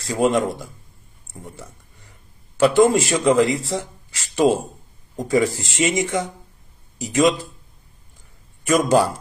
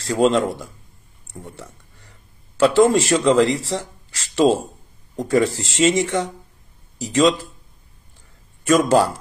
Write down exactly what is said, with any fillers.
всего народа. Вот так. Потом еще говорится, что у первосвященника идет тюрбан.